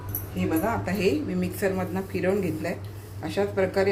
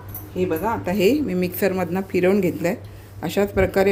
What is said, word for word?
हे बघा, आता हे मी मिक्सरमधनं फिरवून घेतलं आहे. अशाच प्रकारे